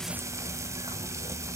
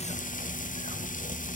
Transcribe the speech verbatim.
(no speech)